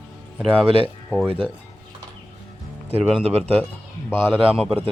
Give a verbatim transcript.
രാവിലെ പോയത് തിരുവനന്തപുരത്ത് ബാലരാമപുരത്തിന്